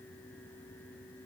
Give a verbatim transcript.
(no speech)